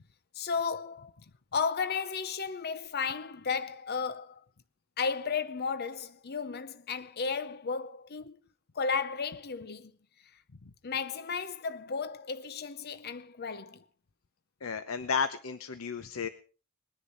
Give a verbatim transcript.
So, organization may find that a hybrid models, humans and A I working collaboratively maximize the both efficiency and quality. Uh, and that introduces